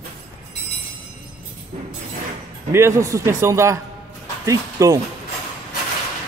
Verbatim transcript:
Mesma suspensão da Triton.